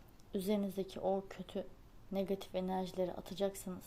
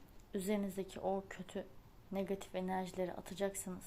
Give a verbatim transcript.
Üzerinizdeki o kötü, negatif enerjileri atacaksınız.